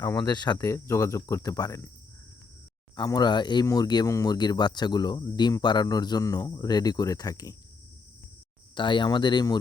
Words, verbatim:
আমাদের সাথে যোগাযোগ করতে পারেন। আমরা এই মুরগি এবং মুরগির বাচ্চাগুলো ডিম পাড়ানোর জন্য রেডি করে থাকি, তাই আমাদের এই